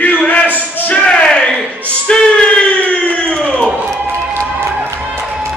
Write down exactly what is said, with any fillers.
U S J Steel!